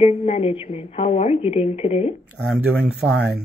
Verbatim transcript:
Management. How are you doing today? I'm doing fine.